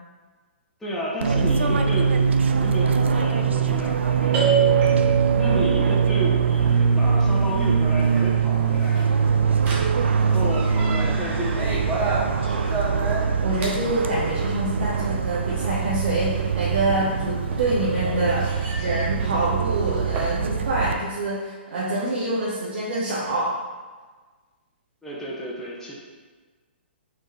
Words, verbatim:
对啊，但是你这个那个，那你那个把双方运回来才会跑回来，然后回来再这个。我觉得这个感觉是公司单纯的比赛，看谁哪个组队里面的人跑步呃更快，就是呃整体用的时间更少。对对对对，其